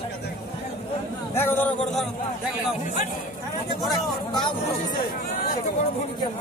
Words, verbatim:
দেখো ধরো করে ধরো দেখো